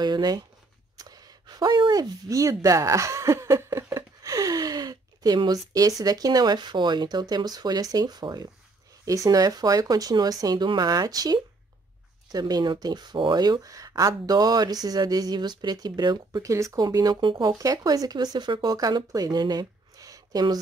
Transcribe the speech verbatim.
Foil, né? Foil é vida! Temos esse daqui não é foil, então temos folha sem foil. Esse não é foil, continua sendo mate. Também não tem foil. Adoro esses adesivos preto e branco, porque eles combinam com qualquer coisa que você for colocar no planner, né? Temos